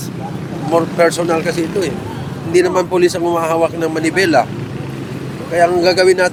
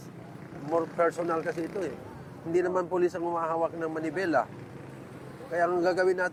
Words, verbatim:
More personal kasi ito eh. Hindi naman pulis ang humahawak ng manibela. Kaya ang gagawin natin